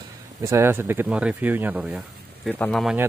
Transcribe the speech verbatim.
Ini saya sedikit mereview-nya lur ya. Ini tanamannya